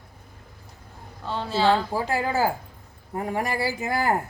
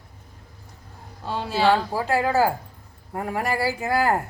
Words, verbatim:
ನಾನು ಫೋಟೋ ಇರೋಡ ನನ್ನ ಮನ್ಯಾಗ ಐತಿನ